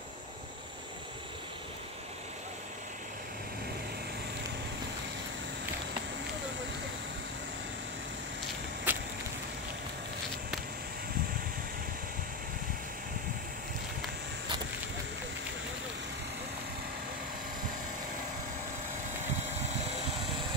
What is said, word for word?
(no speech)